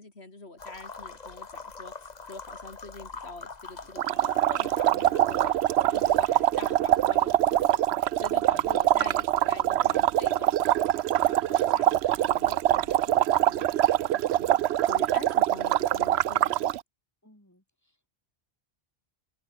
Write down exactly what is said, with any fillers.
这几天就是我家人就有跟我讲说，说好像最近比较这个这个比较寒假吧，所以就导致我现在也是在嗯，